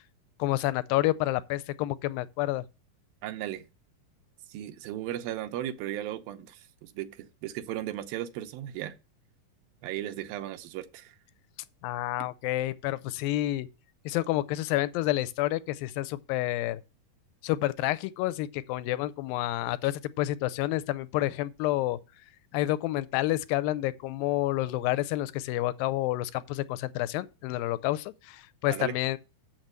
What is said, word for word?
como sanatorio para la peste, como que me acuerdo. Ándale. Sí, según era sanatorio, pero ya luego cuando pues ve que, ves que fueron demasiadas personas, ya ahí les dejaban a su suerte. Ah, ok, pero pues sí, sí son como que esos eventos de la historia que sí están súper, súper trágicos y que conllevan como a, a todo este tipo de situaciones. También, por ejemplo, hay documentales que hablan de cómo los lugares en los que se llevó a cabo los campos de concentración en el Holocausto, pues Ándale. también